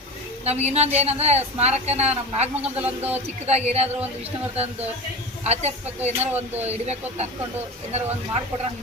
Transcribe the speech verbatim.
ನಮ್ಗೆ ಇನ್ನೊಂದು ಏನಂದರೆ ಸ್ಮಾರಕನ ನಮ್ಮ ನಾಗಮಂಗಲದಲ್ಲಿ ಒಂದು ಚಿಕ್ಕದಾಗಿ ಏನಾದರೂ ಒಂದು ವಿಷ್ಣುವರ್ಧನದ್ದು ಆಚರಿಸ್ಬೇಕು, ಏನಾರು ಒಂದು ಇಡಬೇಕು ಅಂತ ಅಂದ್ಕೊಂಡು ಏನಾರು ಒಂದು ಮಾಡಿಕೊಡ್ರೆ